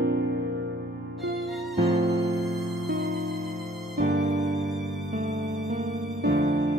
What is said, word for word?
(no speech)